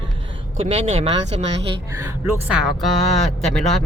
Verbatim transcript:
คุณแม่เหนื่อยมากใช่ไหมลูกสาวก็จะไม่รอด